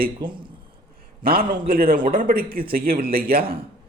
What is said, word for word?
நான் உங்களிடம் உடன்படிக்கை செய்யவில்லையா?